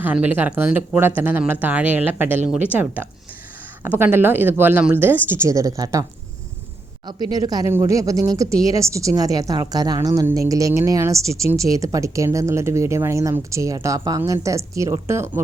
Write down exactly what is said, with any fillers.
Hand wheel കറക്കുന്നതിൻ്റെ കൂടെ തന്നെ നമ്മൾ താഴെയുള്ള പെഡലും കൂടി ചവിട്ടാം. അപ്പോൾ കണ്ടല്ലോ, ഇതുപോലെ നമ്മളിത് സ്റ്റിച്ച് ചെയ്തെടുക്കാം കേട്ടോ. പിന്നെ ഒരു കാര്യം കൂടി, അപ്പോൾ നിങ്ങൾക്ക് തീരെ സ്റ്റിച്ചിങ് അറിയാത്ത ആൾക്കാരാണെന്നുണ്ടെങ്കിൽ എങ്ങനെയാണ് സ്റ്റിച്ചിങ് ചെയ്ത് പഠിക്കേണ്ടതെന്നുള്ളൊരു വീഡിയോ വേണമെങ്കിൽ നമുക്ക് ചെയ്യാം കേട്ടോ. അപ്പോൾ അങ്ങനത്തെ തീരെ ഒട്ടും